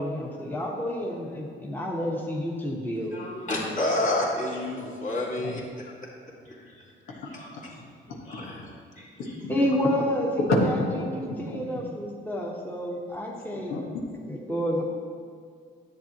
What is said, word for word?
him. So y'all go ahead and, and, and I'll let us see YouTube build. You funny. He was. He got me teeing up some stuff, so I can't. It goes